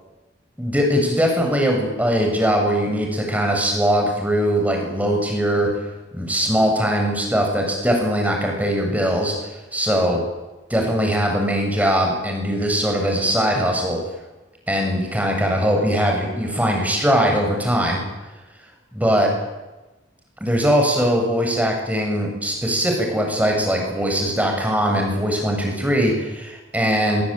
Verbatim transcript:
D it's definitely a a job where you need to kinda slog through, like, low tier, mm, small time stuff that's definitely not gonna pay your bills. So, definitely have a main job and do this sort of as a side hustle, and you kinda gotta hope you have your you find your stride over time. But there's also voice acting specific websites like voices dot com and voice one two three, and